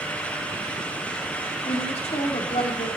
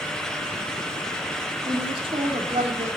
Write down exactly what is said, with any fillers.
And just turn the blood